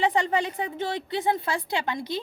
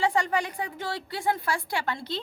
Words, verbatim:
sulpha लिख सकते जो इक्वेशन फर्स्ट है अपन की